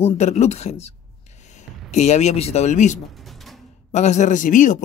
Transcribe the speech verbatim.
Gunther Lütgens, que ya habían visitado el Wismar. Van a ser recibidos